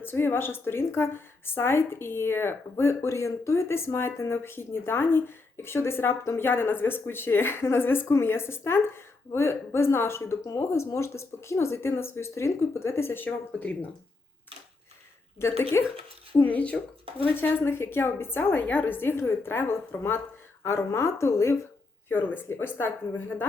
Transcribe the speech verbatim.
Працює ваша сторінка, сайт, і ви орієнтуєтесь, маєте необхідні дані. Якщо десь раптом я не на зв'язку чи на зв'язку мій асистент, ви без нашої допомоги зможете спокійно зайти на свою сторінку і подивитися, що вам потрібно. Для таких умнічок величезних, як я обіцяла, я розіграю тревел формат аромату Live Fearlessly. Ось так він виглядає.